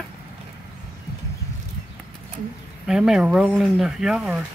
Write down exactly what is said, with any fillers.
Am I rolling the yard?